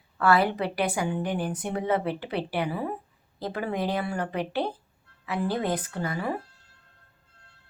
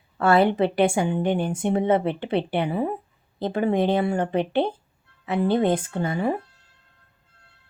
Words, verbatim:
Oil పెట్టేసానండి, నేను సిమ్లో పెట్టి పెట్టాను. ఇప్పుడు మీడియంలో పెట్టి అన్నీ వేసుకున్నాను.